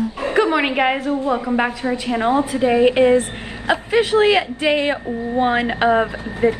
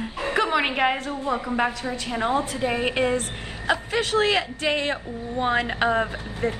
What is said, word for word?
Good morning guys, welcome back to our channel. Today is officially day one of the